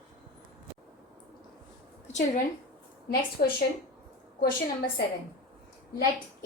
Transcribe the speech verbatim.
Children, next question, question number seven. Let